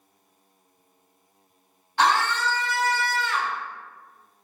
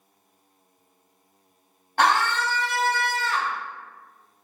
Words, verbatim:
(no speech)